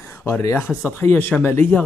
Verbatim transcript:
والرياح السطحية الشمالية